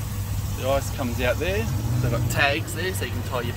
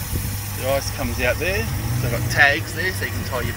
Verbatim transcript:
The ice comes out there, so I've got tags there so you can tie your